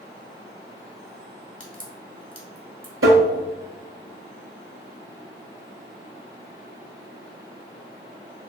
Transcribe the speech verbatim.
(no speech)